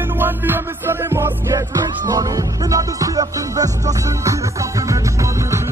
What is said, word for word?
One day me say they must get rich money. Me not do safe invest just in case of the next money.